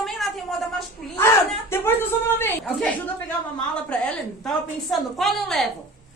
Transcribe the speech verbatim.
Também lá tem moda masculina. Ah, depois nós vamos lá ver. Okay. Me ajuda a pegar uma mala pra Ellen. Tava pensando, qual eu levo?